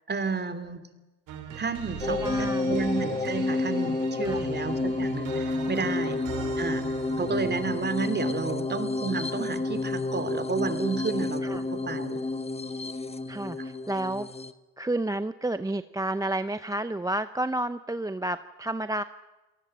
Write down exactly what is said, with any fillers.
เอ่อ ท่านเพราะว่า สอง ท่านไม่ได้ ใช่ค่ะ ท่านเชื่ออะไรแล้วสักอย่างหนึ่งไม่ได้ อา เขาก็เลยแนะนำว่า งั้นเดี๋ยวเราต้อง คงหา ต้องหาที่พักก่อน แล้วก็วันรุ่งขึ้นน่ะเราคค่่อยะ เข้าไป ค่ะ ค่ะ แล้วคืนนั้นเกิดเหตุการณ์อะไรไหมคะ? หรือว่าก็นอนตื่นแบบธรรมดา?